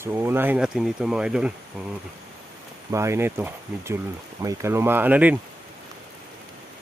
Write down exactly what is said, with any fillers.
So unahin natin dito mga idol, ang bahay na ito medyo may kalumaan na din.